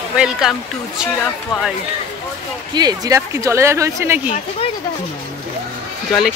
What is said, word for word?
Welcome to giraffe world. কি রে, giraffe কি জলে রয়েছে নাকি? জলে